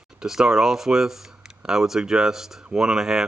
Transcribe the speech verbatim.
To start off with, I would suggest one and a half